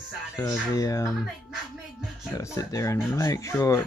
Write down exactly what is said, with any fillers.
So the um, gotta sit there and make sure